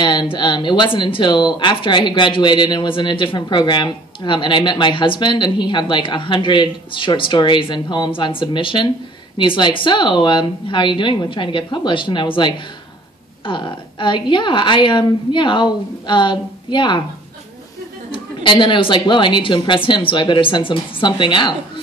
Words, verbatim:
And um, it wasn't until after I had graduated and was in a different program, um, and I met my husband, and he had like a hundred short stories and poems on submission. And he's like, so, um, how are you doing with trying to get published? And I was like, uh, uh, yeah, I, um, yeah, I'll, uh, yeah. And then I was like, well, I need to impress him, so I better send some something out.